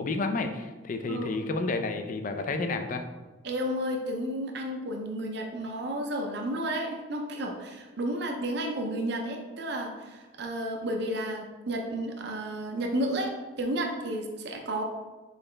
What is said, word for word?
phổ biến lắm ấy, thì thì Ừ. thì cái vấn đề này thì bà bà thấy thế nào ta? Eo ơi, tiếng Anh của người Nhật nó dở lắm luôn ấy. Nó kiểu đúng là tiếng Anh của người Nhật ấy. Tức là ờ, bởi vì là Nhật ờ, Nhật ngữ ấy, tiếng Nhật thì sẽ có